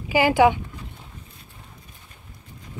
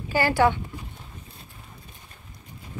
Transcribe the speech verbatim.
Canter.